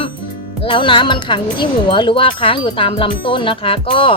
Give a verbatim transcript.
แล้วน้ำมันขังอยู่ที่หัวหรือว่าค้างอยู่ตามลำต้นนะคะก็